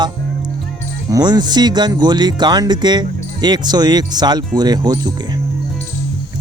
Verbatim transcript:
मुंशीगंज गोलीकांड के एक सौ एक साल पूरे हो चुके हैं।